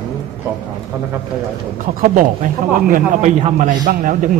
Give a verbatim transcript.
สอบถามเขานะครับขยายผลเขาเขาบอกไหมเขาว่าเงินเอาไปทำอะไรบ้างแล้วยัง